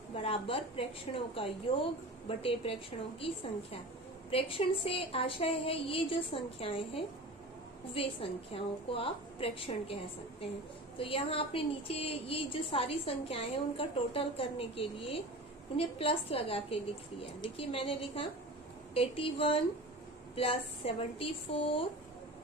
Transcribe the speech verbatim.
बराबर प्रेक्षणों का योग बटे प्रेक्षणों की संख्या। प्रेक्षण से आशय है ये जो संख्याएं हैं वे संख्याओं को आप प्रेक्षण कह सकते हैं। तो यहाँ आपने नीचे ये जो सारी संख्याएं हैं उनका टोटल करने के लिए उन्हें प्लस लगा के लिख लिया। देखिए मैंने लिखा इक्यासी प्लस चौहत्तर